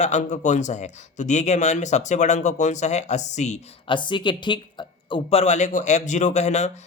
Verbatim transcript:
अंक कौन सा है, तो दिए गए मान में सबसे बड़ा अंक कौन सा है, अस्सी। अस्सी के ठीक ऊपर वाले को एफ जीरो कहना,